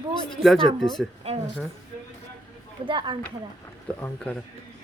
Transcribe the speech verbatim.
Bu İstiklal İstanbul. Caddesi. Evet. Hı-hı. Bu da Ankara. Bu da Ankara.